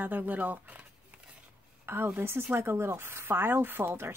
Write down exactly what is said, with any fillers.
Another little, oh, this is like a little file folder